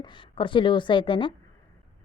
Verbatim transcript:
കുറച്ച് ലൂസായി തന്നെ